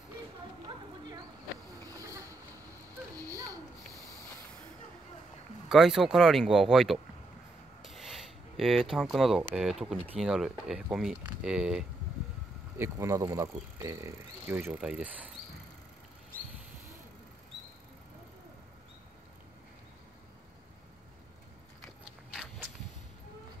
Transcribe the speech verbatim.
外装カラーリングはホワイト。えー、タンクなど、えー、特に気になる、えー、へこみ、えー、エコボなどもなく、えー、良い状態です。